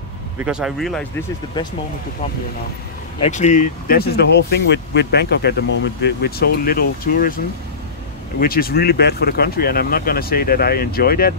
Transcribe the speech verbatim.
because I realized this is the best moment to come here now. Actually, this is the whole thing with, with Bangkok at the moment, with so little tourism, which is really bad for the country, and I'm not going to say that I enjoy that.